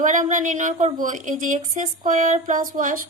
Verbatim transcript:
এবার আমরা নির্ণয় করব এই যে এক্স স্কোয়ার প্লাস ওয়াই